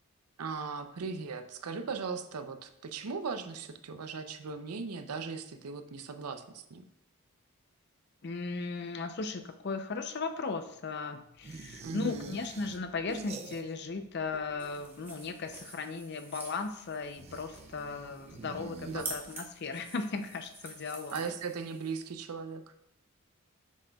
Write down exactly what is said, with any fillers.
А, привет. Скажи, пожалуйста, вот почему важно все-таки уважать чужое мнение, даже если ты вот не согласна с ним? М, а, слушай, какой хороший вопрос. А, ну, Мгм. конечно же, на поверхности лежит, а, ну, некое сохранение баланса и просто здоровой какой-то Да. атмосферы, мне кажется, в А диалоге. если это не близкий человек?